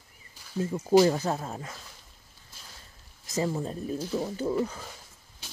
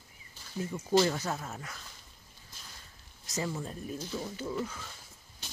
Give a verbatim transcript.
Niin kuin kuivasarana. Semmonen lintu on tullut.